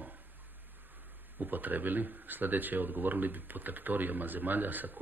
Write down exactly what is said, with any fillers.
upotrebili. Sljedeće odgovorili bi po teritorijama zemalja sa